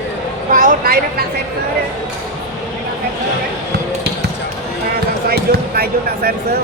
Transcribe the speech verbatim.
Vào đây nó đã sensor đấy. Sensor đấy. À, thằng xoay dương, tay dương đã sensor.